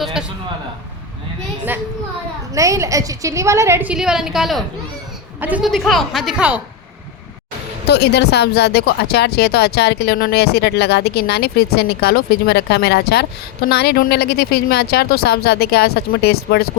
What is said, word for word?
नहीं चिल्ली वाला, red chilli वाला निकालो। अच्छा इसको दिखाओ, हाँ दिखाओ। तो इधर साहबजादे को अचार चाहिए, तो अचार के लिए उन्होंने ऐसी रट लगा दी कि नानी फ्रिज से निकालो, फ्रिज में रखा है मेरा अचार। तो नानी ढूंढने लगी थी फ्रिज में अचार, तो साहबजादे के आज सच में टेस्ट बड्स